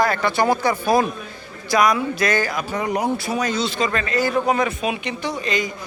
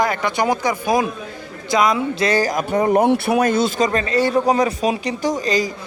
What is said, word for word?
একটা চমৎকার ফোন চান যে আপনারা লং সময় ইউজ করবেন, এই রকমের ফোন কিন্তু এই